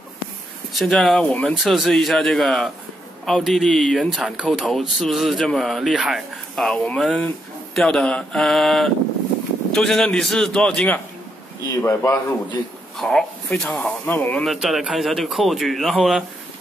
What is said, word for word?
现在呢，我们测试一下这个奥地利原产扣头是不是这么厉害啊？我们钓的呃，周先生你是多少斤啊？一百八十五斤。好，非常好。那我们呢再来看一下这个扣具，然后呢，